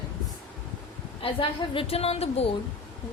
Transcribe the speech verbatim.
As I have written on the board,